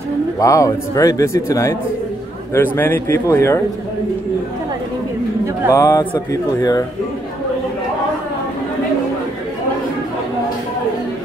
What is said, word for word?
Wow, it's very busy tonight. There's many people here. Lots of people here.